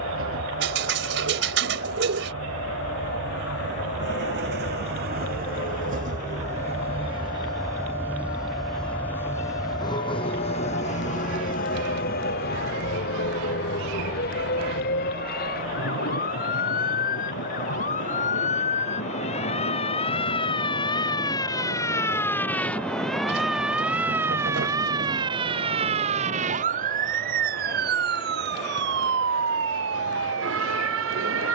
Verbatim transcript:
(no speech)